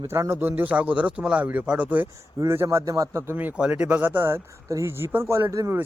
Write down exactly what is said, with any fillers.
मित्रांनो दोन दिवस अगोदरच तुम्हाला हा व्हिडिओ पाठवतोय. व्हिडिओच्या माध्यमातून तुम्ही क्वालिटी बघत आहात तर ही जी पण क्वालिटी तुम्ही